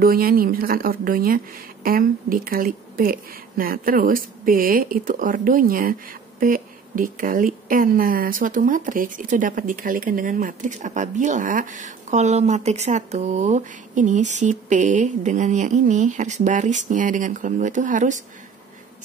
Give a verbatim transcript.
ordonya nih, misalkan ordonya M dikali P. Nah, terus B itu ordonya P dikali N. Nah, suatu matriks itu dapat dikalikan dengan matriks apabila kolom matriks satu ini si P dengan yang ini harus barisnya dengan kolom dua itu harus